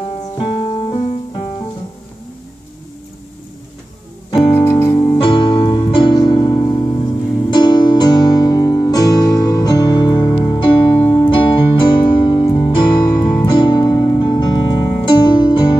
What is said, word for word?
(no speech)